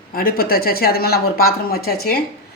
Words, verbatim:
அடுப்பு பற்ற வச்சாச்சு. அது மேலே ஒரு பாத்திரம் வச்சாச்சு.